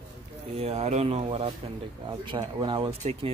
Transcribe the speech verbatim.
Yeah, I don't know what happened. I'll try when I was taking it.